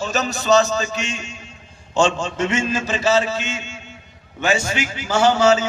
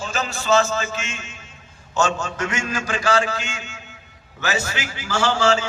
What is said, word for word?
उत्तम स्वास्थ्य की और विभिन्न प्रकार की वैश्विक महामारी